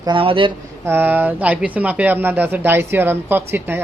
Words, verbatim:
কারণ আমাদের আইপিএস মাপে আপনার আছে ডাইসি আর ককসিট নাই।